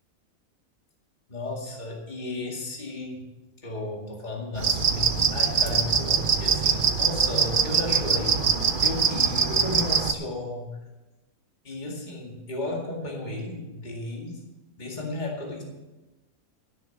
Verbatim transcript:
Nossa, e esse que eu tô falando, Narcos Memes, ai, cara, é muito bom, porque assim, nossa, eu já chorei, eu rio, eu me emociono, e assim, eu acompanho ele desde, desde a minha época do